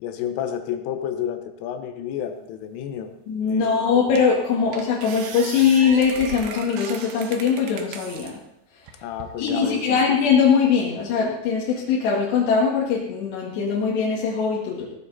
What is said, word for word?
y ha sido un pasatiempo pues durante toda mi vida, desde niño. No, pero ¿cómo, o sea, ¿cómo es posible que seamos amigos hace tanto tiempo? Yo no sabía. Ah, pues y ni siquiera entiendo muy bien, o sea, tienes que explicarme y contarme porque no entiendo muy bien ese hobby tuyo.